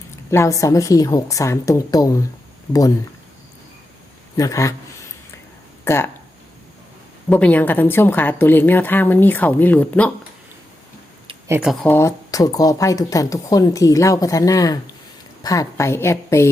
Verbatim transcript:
เราสามัคคีหกสามตรงๆบนนะคะกะบ่เป็นยังค่ะท่านผู้ชมค่ะตัวเลขแนวทางมันมีเข้ามีหลุดเนาะแอดก็ขอโทษขออภัยทุกท่านทุกคนที่เล่าพัฒนาพลาดไปแอดไป